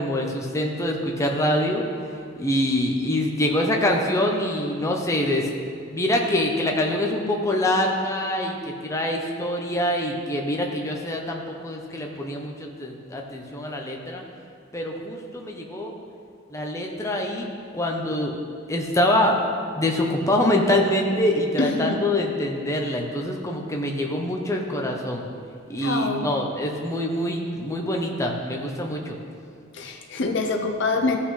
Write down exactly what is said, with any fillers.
como el sustento de escuchar radio y, y llegó esa canción y no sé, des, mira que, que la canción es un poco larga y que trae historia y que mira que yo a esa edad tampoco es que le ponía mucha atención a la letra, pero justo me llegó la letra ahí cuando estaba desocupado mentalmente y tratando de entenderla, entonces como que me llegó mucho al corazón. Y no, es muy, muy, muy bonita, me gusta mucho. Desocupado mentalmente.